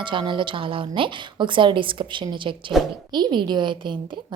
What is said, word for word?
ఛానల్లో చాలా ఉన్నాయి, ఒకసారి డిస్క్రిప్షన్ని చెక్ చేయండి. ఈ వీడియో అయితే ఇంతే.